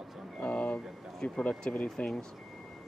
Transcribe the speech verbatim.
uh, a few productivity things.